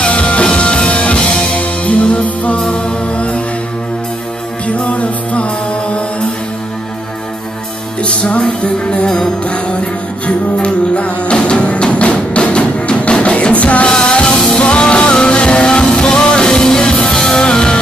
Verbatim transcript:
There's something about your life, and I'm falling for you.